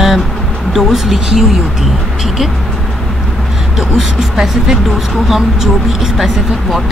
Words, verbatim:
Dose लिखी हुई होती है, ठीक है। तो उस स्पेसिफिक डोज को हम जो भी स्पेसिफिक वाटर